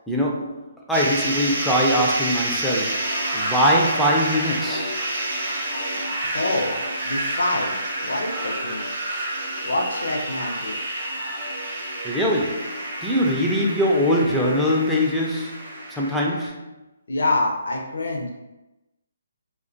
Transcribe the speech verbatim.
You know, I recently tried asking myself, why five minutes? Oh, decide. Why technique? What's that magic? Really? Do you reread your old journal pages sometimes? Yeah, I cringe.